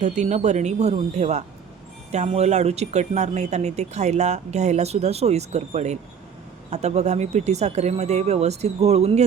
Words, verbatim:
पद्धतीनं बरणी भरून ठेवा, त्यामुळे लाडू चिकटणार नाहीत आणि ते खायला घ्यायलासुद्धा सोयीस्कर पडेल. आता बघा मी पिठी साखरेमध्ये व्यवस्थित घोळवून घेतलं.